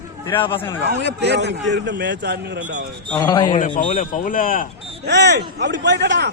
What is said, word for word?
தெரியாத பசங்களுக்கு அவங்க பேர் தெரிஞ்ச மேட்ச் ஆடுன்னு ரெண்டாவது பவுல பவுல பவுல ஏய் அப்படி போய்டடா